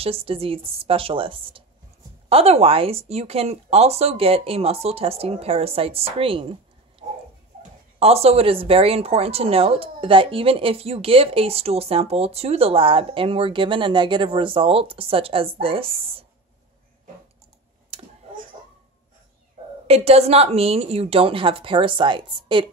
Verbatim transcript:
infectious disease specialist. Otherwise, you can also get a muscle testing parasite screen. Also, it is very important to note that even if you give a stool sample to the lab and were given a negative result, such as this, it does not mean you don't have parasites. It